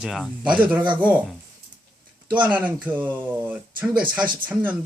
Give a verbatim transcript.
맞아 들어가고 네. 또 하나는 그 천구백사십삼 년도